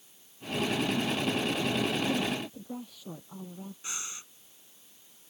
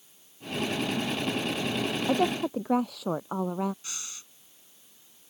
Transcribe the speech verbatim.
I just cut the grass short all around.